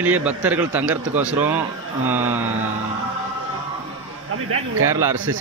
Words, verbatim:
பக்தர்கள் தங்கறதுக்கோசரம் கேரளா அரசு